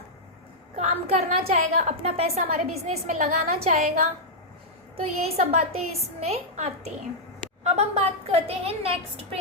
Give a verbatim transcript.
काम करना चाहेगा, अपना पैसा हमारे बिजनेस में लगाना चाहेगा, तो यही सब बातें इसमें आती हैं। अब हम बात करते हैं नेक्स्ट